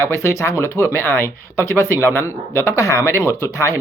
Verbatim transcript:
เอาไปซื้อช้างหมดแล้วทั่วไม่อายต้องคิดว่าสิ่งเหล่านั้นเดี๋ยวตั้มก็หาไม่ได้หมดสุดท้ายเห็น